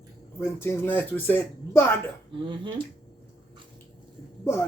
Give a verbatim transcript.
When things nice, we say bad. Mm-hmm. Bad.